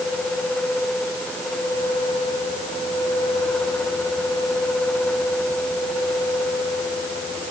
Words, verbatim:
(no speech)